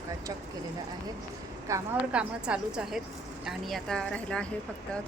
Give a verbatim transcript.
चक केलेलं आहे. कामावर कामं चालूच आहेत आणि आता राहिला आहे फक्त